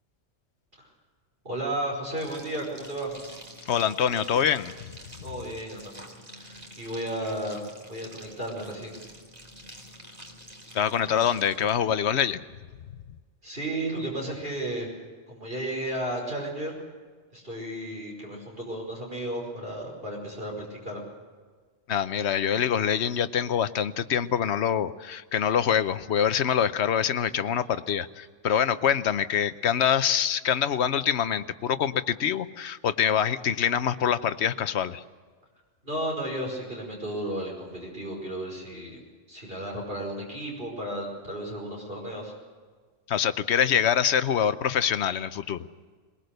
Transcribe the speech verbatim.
Hola José, buen día, ¿cómo te va? Hola Antonio, ¿todo bien? Todo bien, hermano. Aquí voy a, voy a conectarme recién. ¿Te vas a conectar a dónde? ¿Qué vas a jugar League of Legends? Sí, lo que pasa es que como ya llegué a Challenger, estoy que me junto con unos amigos para, para empezar a practicar. Nada, mira, yo de League of Legends ya tengo bastante tiempo que no lo, que no lo juego. Voy a ver si me lo descargo, a ver si nos echamos una partida. Pero bueno, cuéntame, ¿qué, qué andas, qué andas jugando últimamente? ¿Puro competitivo o te vas, te inclinas más por las partidas casuales? No, no, yo sí que le meto duro al competitivo, quiero ver si, si le agarro para algún equipo, para tal vez algunos torneos. O sea, tú quieres llegar a ser jugador profesional en el futuro.